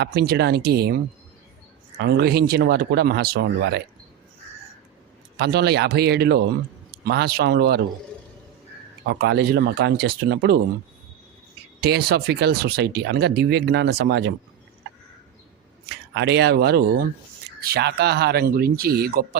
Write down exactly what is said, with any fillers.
స్థాపించడానికి అనుగ్రహించిన వారు కూడా మహాస్వాముల వారే. పంతొమ్మిది వందల యాభై ఏడులో మహాస్వాముల వారు ఆ కాలేజీలో మకాన్ చేస్తున్నప్పుడు థియోసాఫికల్ సొసైటీ అనగా దివ్యజ్ఞాన సమాజం అడయార్ వారు శాకాహారం గురించి గొప్ప